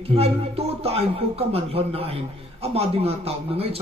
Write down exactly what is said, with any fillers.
ngay tu ta anh ko kaman hon na hin ama dinga taw na ngai